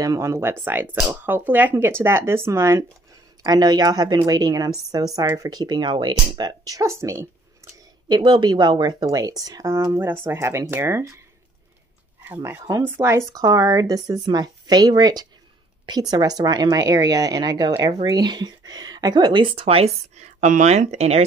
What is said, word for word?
them on the website. So hopefully I can get to that this month. I know y'all have been waiting, and I'm so sorry for keeping y'all waiting, but trust me, it will be well worth the wait. Um, what else do I have in here? I have my Home Slice card. This is my favorite pizza restaurant in my area, and I go every, I go at least twice a month, and every